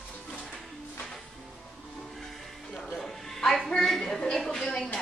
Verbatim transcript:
I've heard of people doing that.